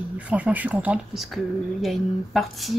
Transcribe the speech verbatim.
Franchement, je suis contente parce qu'il y a une partie